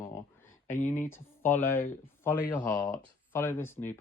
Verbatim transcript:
more. And you need to follow, follow your heart, follow this new